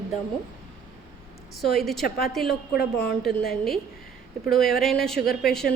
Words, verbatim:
ఇద్దాము. సో ఇది చపాతీలోకి కూడా బాగుంటుందండి. ఇప్పుడు ఎవరైనా షుగర్ పేషెంట్